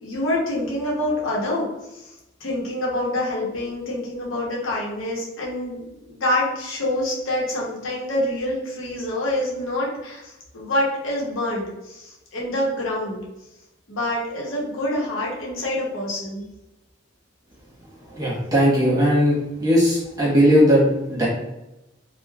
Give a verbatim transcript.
You are thinking about other, thinking about the helping, thinking about the kindness, and that shows that sometimes the real treasure is not what is burned in the ground, but is a good heart inside a person. Yeah, thank you. And yes, I believe that